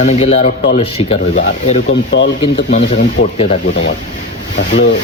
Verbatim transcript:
মানে গেলে আরো টলের শিকার হইবা। আর এরকম টল কিন্তু মানুষ এখন করতে থাকবে তোমার। আসলে